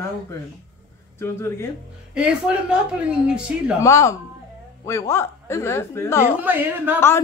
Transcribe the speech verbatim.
Melbourne. Do you want to do it again? Yeah, for the Melbourne in New Zealand. Mom, wait, what is Wait, it? No.